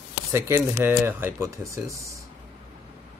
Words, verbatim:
second है hypothesis,